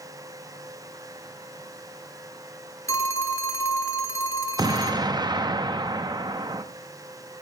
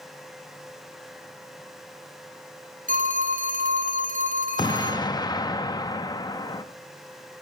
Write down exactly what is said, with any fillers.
(no speech)